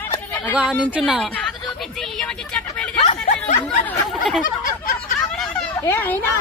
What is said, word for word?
అగో నించున్నావా ఏ అయినా